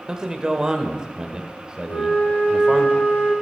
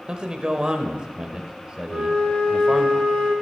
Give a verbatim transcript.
Something to go on with, Quentin, said he.